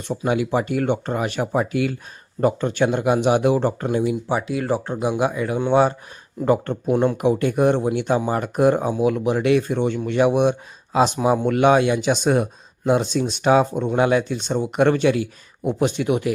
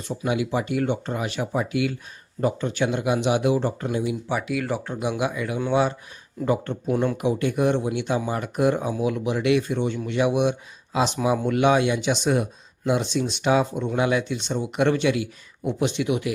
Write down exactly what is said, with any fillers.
Swapnali Patil, doctor आशा Patil, doctor Chandrakant Jadhav, doctor नवीन Patil, doctor Ganga एडनवार, doctor Poonam Kawatekar, Vanita Madkar, Amol Barde, Firoz Mujawar, आसमा मुल्ला यांच्यासह nursing staff, रुग्णालयातील सर्व कर्मचारी उपस्थित होते.